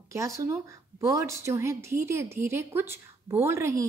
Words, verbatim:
क्या सुनो, बर्ड्स जो हैं धीरे धीरे कुछ बोल रही